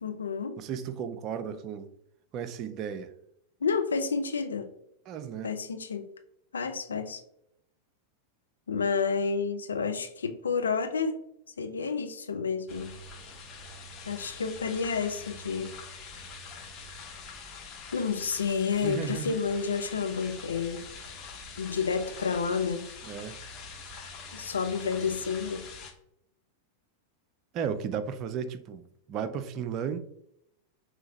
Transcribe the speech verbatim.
Não Uhum. sei se tu concorda com, com essa ideia. Não, faz sentido. Mas, né? Faz sentido. Faz, faz. Mas eu acho que por hora seria isso mesmo. Acho que eu faria essa de. Não sei, é, Disneyland eu acho uma boa ideia. Ir direto pra lá, né? É. Sobe e vai descendo. É, o que dá pra fazer é, tipo, vai pra Finlândia,